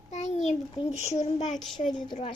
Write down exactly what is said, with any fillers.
Ben niye bugün düşüyorum? Belki şöyle durar.